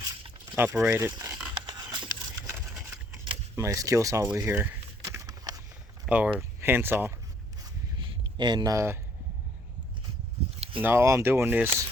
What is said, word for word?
operate it. My skill saw over here, or handsaw, and uh, now all I'm doing is